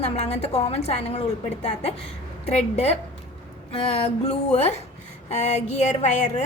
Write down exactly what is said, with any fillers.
നമ്മൾ അങ്ങനത്തെ കോമൺ സാധനങ്ങൾ ഉൾപ്പെടുത്താത്ത ത്രെഡ്, ഗ്ലൂ, ഗിയർ വയർ,